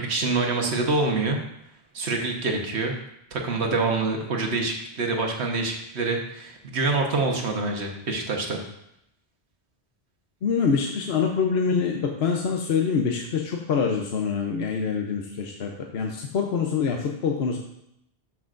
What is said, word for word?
Bir kişinin oynamasıyla da olmuyor. Süreklilik gerekiyor. Takımda devamlı hoca değişiklikleri, başkan değişiklikleri, bir güven ortamı oluşmadı bence Beşiktaş'ta. Bilmiyorum, Beşiktaş'ın ana problemini, bak ben sana söyleyeyim, Beşiktaş çok para harcadı sonra yani ilerlediğimiz süreçlerde. Yani spor konusunda, yani futbol konusunda